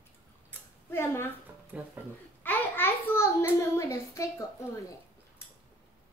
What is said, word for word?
Grandma. Nothing. I, I saw a lemon with a sticker on it.